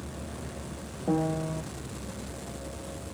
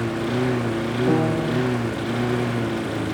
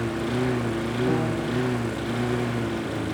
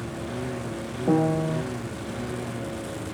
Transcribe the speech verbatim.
(no speech)